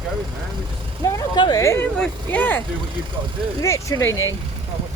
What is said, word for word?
Going, man. We're just no, we're not going. We're, yeah. Do what you've got to do. Literally. Oh,